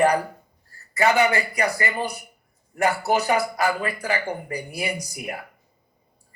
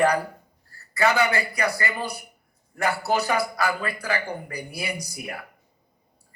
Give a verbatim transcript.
cada vez que hacemos las cosas a nuestra conveniencia.